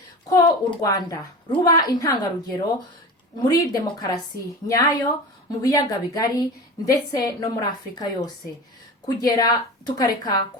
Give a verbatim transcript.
ko u Rwanda ruba intangarugero muri demokarasi nyayo mu biyaga bigari ndetse no muri Afrika yose, kugera tukareka